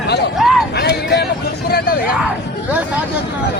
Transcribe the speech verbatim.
start చేస్తున్నారు